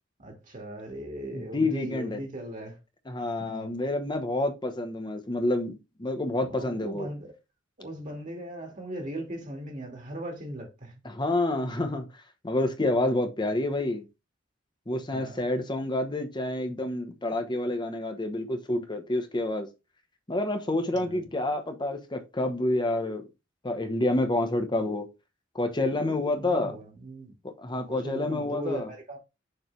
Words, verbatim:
अच्छा, अरे दी ओजी वीकेंड है। ओजी चल रहा है। हाँ मेरा, मैं बहुत पसंद हूँ मैं उसको, मतलब मेरे को बहुत पसंद है वो वो। बंद उस बंदे का यार आज तक मुझे रियल फेस समझ में नहीं आता, हर बार चेंज लगता है। हाँ मगर उसकी आवाज बहुत प्यारी है भाई। वो चाहे हाँ। सैड सॉन्ग गाते चाहे एकदम तड़ाके वाले गाने गाते, बिल्कुल सूट करती है उसकी आवाज। मगर मैं सोच रहा हूँ कि हाँ। क्या पता इसका कब यार, का इंडिया में कॉन्सर्ट कब हो। कोचेला में हुआ था। होगा। हम्म, को- हाँ कोचेला में हुआ था। जरूर है, अमेरिका।